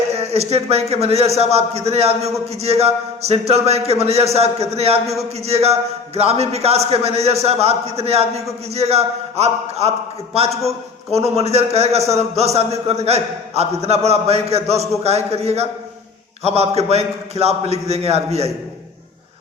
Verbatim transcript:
State bank के manager साहब आप कितने आदमियों को कीजिएगा, सेंट्रल बैंक के मैनेजर साहब कितने आदमियों को कीजिएगा, ग्रामीण विकास के मैनेजर साहब आप कितने आदमी को कीजिएगा। आप आप पाँच को कोनो मैनेजर कहेगा सर हम दस आदमी को कर देंगे, आप इतना बड़ा बैंक है दस को काहे करिएगा, हम आपके बैंक के खिलाफ में लिख देंगे आरबीआई को।